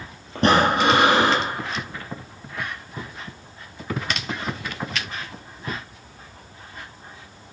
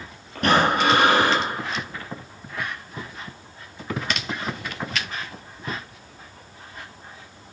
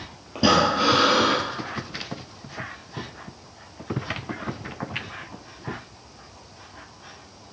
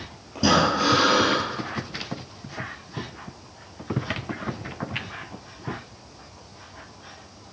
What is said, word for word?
(no speech)